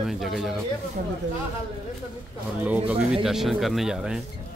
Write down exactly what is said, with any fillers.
जगह जगह पे और लोग अभी भी दर्शन करने जा रहे हैं।